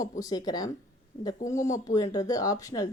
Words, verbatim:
பூ சேர்க்குறேன். இந்த குங்குமப்பூ என்றது ஆப்ஷனல்.